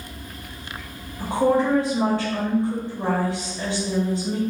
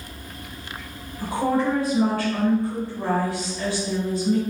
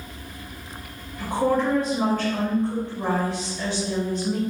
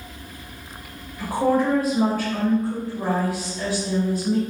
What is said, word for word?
A quarter as much uncooked rice as there is meat.